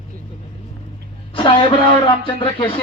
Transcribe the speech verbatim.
साहेबराव रामचंद्र केसे